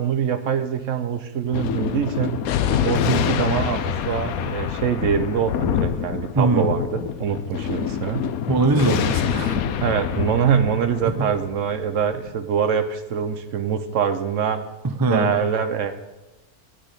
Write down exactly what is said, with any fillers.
Bunu bir yapay zekanın oluşturduğunu bildiği için oradaki zaman aslında şey değerinde oturacak, yani bir tablo hmm. vardı. Unuttum şimdi ismini. Mona Lisa Evet, Mona, Mona Lisa tarzında ya da işte duvara yapıştırılmış bir muz tarzında değerler e,